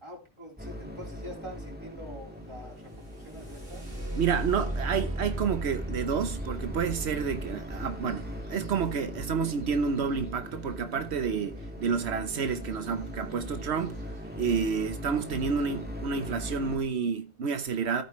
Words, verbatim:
Ah, entonces ya están sintiendo las repercusiones de esta. Mira, no, hay, hay como que de dos, porque puede ser de que, ah, bueno, es como que estamos sintiendo un doble impacto, porque aparte de, de los aranceles que nos ha, que ha puesto Trump, eh, estamos teniendo una, una inflación muy, muy acelerada